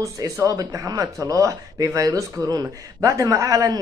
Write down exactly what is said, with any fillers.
إصابة محمد صلاح بفيروس كورونا بعد ما أعلن